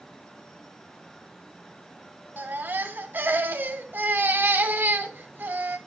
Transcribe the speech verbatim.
(no speech)